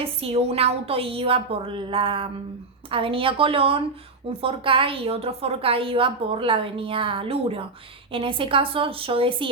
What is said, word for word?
si un auto iba por la avenida Colón, un Forcay y otro Forcay iba por la avenida Luro. En ese caso yo decía